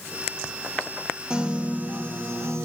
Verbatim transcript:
(no speech)